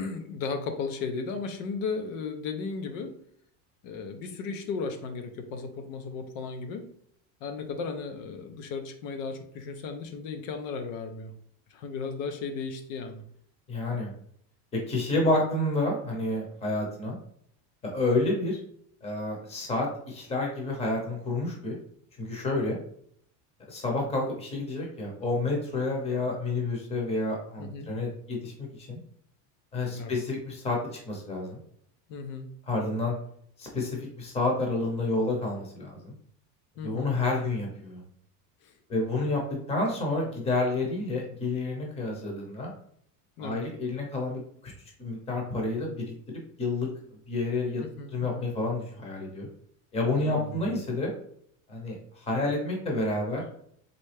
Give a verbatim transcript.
Daha kapalı şeydeydi ama şimdi de, eee, dediğin gibi, eee, bir sürü işle uğraşman gerekiyor. Pasaport masaport falan gibi. Her ne kadar, hani, eee, dışarı çıkmayı daha çok düşünsen de şimdi imkânlar el vermiyor. Biraz daha şey değişti yani. Yani. E, kişiye baktığında, hani, hayatına, ya, öyle bir, eee, saat işler gibi hayatını kurmuş ki çünkü şöyle, eee, sabah kalkıp işe gidecek ya, o metroya veya minibüse veya, Hı hani, hı. trene yetişmek için, eee, Evet. spesifik bir saatte çıkması lazım. Hı hı. Ardından spesifik bir saat aralığında yolda kalması lazım Hı ve bunu hı. her gün yapıyor ve bunu yaptıktan sonra giderleriyle gelirini kıyasladığında aylık Evet. eline kalan bir küçücük bir miktar parayı da biriktirip yıllık bir yere Hı hı. yatırım yapmayı falan düşün hayal ediyor. Ya, bunu yaptığında Hımm. ise de, hani, hayal etmekle beraber